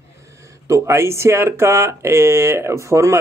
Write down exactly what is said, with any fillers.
तो आई C R का formula